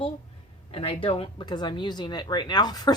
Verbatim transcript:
and I don't because I'm using it right now for